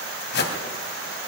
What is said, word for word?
(no speech)